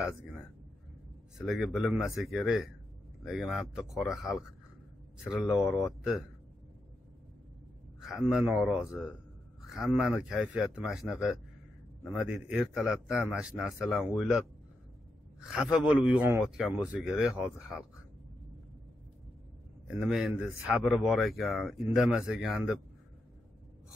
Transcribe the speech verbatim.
ozgina. Sizlarga bilinmasa kerak, lekin mana bu qora xalq chirillab yoryapti. Hamma norozi, hammani kayfiyati mana shunaqa nima deydi, ertalabdan mana shu narsalarni o'ylab xafa bo'lib uyg'onayotgan bo'lsa kerak hozir xalq. Endi men endi sabri bor ekan, indamas ekan deb